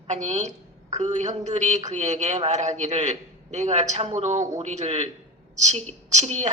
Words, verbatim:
하니 그 형들이 그에게 말하기를 내가 참으로 우리를 치, 치리